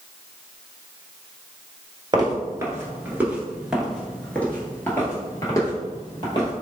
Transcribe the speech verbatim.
(no speech)